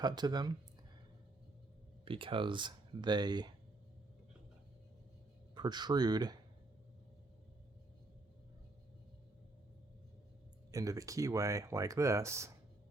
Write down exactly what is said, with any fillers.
putt to them because they protrude into the keyway like this,